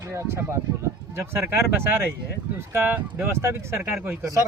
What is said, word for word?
अच्छा बात बोला। जब सरकार बसा रही है तो उसका व्यवस्था भी सरकार को ही करना